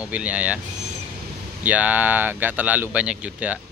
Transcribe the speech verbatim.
mobilnya ya. Ya nggak terlalu banyak juga